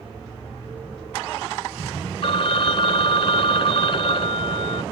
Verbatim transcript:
(no speech)